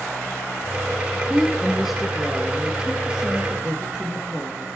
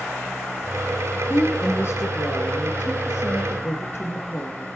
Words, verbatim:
Few industry players, only two percent of the visit to reported.